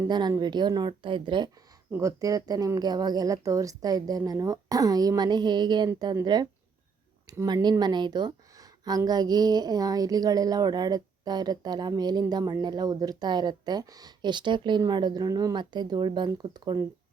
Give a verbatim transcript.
ನನ್ನ ವಿಡಿಯೋ ನೋಡ್ತಾ ಇದ್ದರೆ ಗೊತ್ತಿರುತ್ತೆ ನಿಮಗೆ. ಅವಾಗೆಲ್ಲ ತೋರಿಸ್ತಾ ಇದ್ದೆ ನಾನು. ಈ ಮನೆ ಹೇಗೆ ಅಂತಂದರೆ ಮಣ್ಣಿನ ಮನೆ ಇದು. ಹಾಗಾಗಿ ಇಲಿಗಳೆಲ್ಲ ಓಡಾಡುತ್ತಾ ಇರುತ್ತಲ್ಲ, ಮೇಲಿಂದ ಮಣ್ಣೆಲ್ಲ ಉದುರ್ತಾ ಇರುತ್ತೆ. ಎಷ್ಟೇ ಕ್ಲೀನ್ ಮಾಡಿದ್ರೂ ಮತ್ತೆ ಧೂಳು ಬಂದು ಕುತ್ಕೊಂಡು